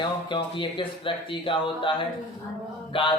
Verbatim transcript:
क्यों? क्योंकि ये किस व्यक्ति का होता है? कार्य